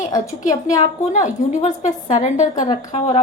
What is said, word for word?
चूंकि अपने आप को ना यूनिवर्स पे सरेंडर कर रखा है और